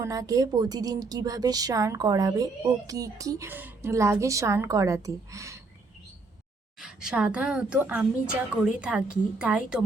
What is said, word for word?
ওনাকে প্রতিদিন কিভাবে স্নান করাবে ও কি কি লাগে স্নান করাতে। সাধারণত আমি যা করে থাকি তাই